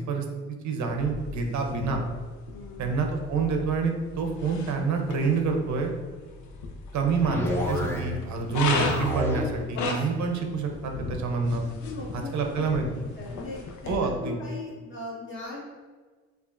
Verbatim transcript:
परिस्थितीची जाणीव घेता बिना त्यांना तो फोन देतोय आणि तो फोन त्यांना ट्रेंड करतोय कमी मानसिकतेसाठी, अजून मोठी पडण्यासाठी. तुम्ही पण शिकू शकता ते त्याच्यामधनं. आजकाल आपल्याला माहिती हो, अगदी. काही अ, ज्ञान